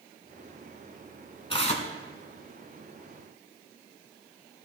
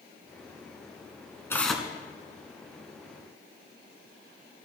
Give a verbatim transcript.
(no speech)